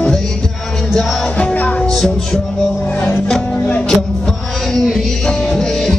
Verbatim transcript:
lay down and die. So trouble, come find me.